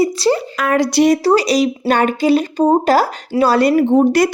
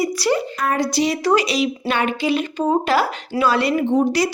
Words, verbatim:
দিচ্ছে। আর যেহেতু এই নারকেলের পুরটা নলেন গুড় দিয়ে